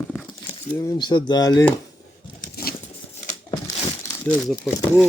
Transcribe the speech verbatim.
Дивимося далі. Це запаковка.